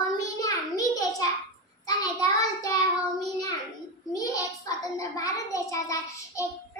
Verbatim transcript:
मी आणि देशाचा नेता बोलतोय हो मी मी एक स्वतंत्र भारत देशाचा एक